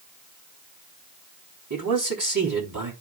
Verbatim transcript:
It was succeeded by